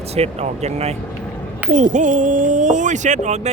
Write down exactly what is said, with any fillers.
เช็ดออกยังไงโอ้โหเช็ดออกได้